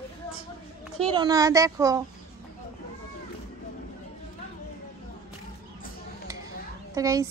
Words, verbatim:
ছিল না দেখো। তো গাইস